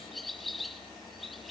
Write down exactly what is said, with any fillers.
(no speech)